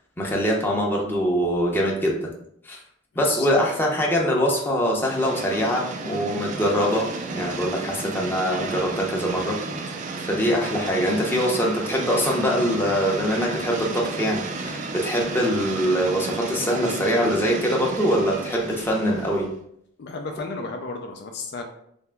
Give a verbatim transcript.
مخليه طعمها برضو جامد جدا. بس واحسن حاجه ان الوصفه سهله وسريعه ومتجربه، يعني بقول لك حسيت ان انا جربتها كذا مره، فدي احلى حاجه. انت في وصفه انت بتحب اصلا بقى ال- بما انك بتحب الطبخ يعني، بتحب الوصفات السهله السريعه اللي زي كده برضو، ولا بتحب تفنن قوي؟ بحب افنن وبحب برضه الوصفات السهله.